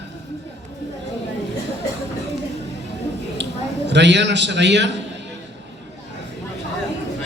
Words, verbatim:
রাইয়ান আসছে, রাইয়ান